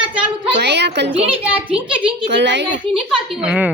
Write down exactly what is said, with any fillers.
ચાલુ થાય તો અહીંયા કલકો ઝીંકી ઝીંકી નીકળતી હોય